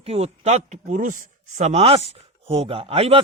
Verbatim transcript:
कि वो तत्पुरुष समास होगा। आई बात